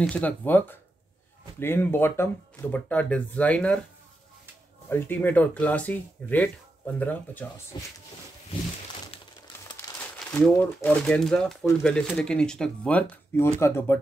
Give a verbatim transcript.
नीचे तक work, plain bottom, दुपट्टा designer, ultimate और क्लासी, रेट पंद्रह पचास। प्योर ऑर्गेन्जा, फुल गले से लेके नीचे तक वर्क, प्योर का दुपट्टा।